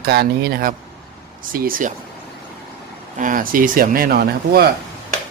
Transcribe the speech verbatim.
การนี้นะครับซีเสื่อมอ่าซีเสื่อมแน่นอนนะครับเพราะว่า